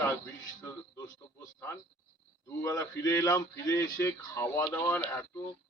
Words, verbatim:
বৃষ্টিত দ্রষ্ট অবস্থান। দুবেলা ফিরে এলাম, ফিরে এসে খাওয়া দাওয়ার এত